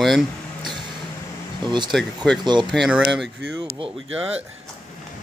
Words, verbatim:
in. So let's take a quick little panoramic view of what we got.